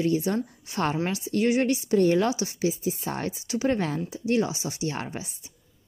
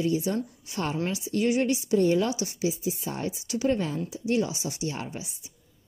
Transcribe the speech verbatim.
reason, farmers usually spray a lot of pesticides to prevent the loss of the harvest.